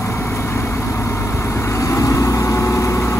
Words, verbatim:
(no speech)